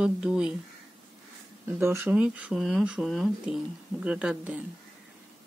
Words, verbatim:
দুই দশমিক শূন্য শূন্য তিন গ্রেটার দেন